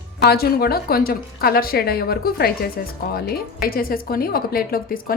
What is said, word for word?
కాజును కూడా కొంచెం colour shade అయ్యే వరకు ఫ్రై చేసేసుకోవాలి. ఫ్రై చేసేసుకొని ఒక ప్లేట్లోకి తీసుకొని